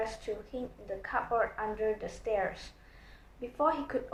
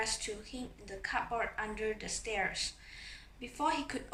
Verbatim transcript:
to him in the cupboard under the stairs. Before he could